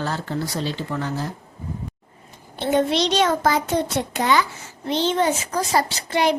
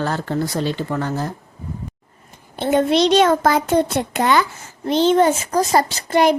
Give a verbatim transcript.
நல்லா இருக்குன்னு சொல்லிட்டு போனாங்க. எங்கள் வீடியோவை பார்த்துட்டு இருக்க வியூவர்ஸ்க்கும் சப்ஸ்கிரைப்